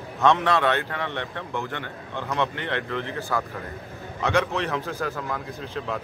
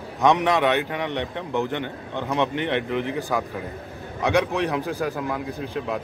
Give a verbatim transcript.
हम ना राइट है ना लेफ्ट है, हम बहुजन है और हम अपनी आइडियोलॉजी के साथ खड़े हैं। अगर कोई हमसे सर सम्मान किसी विषय बात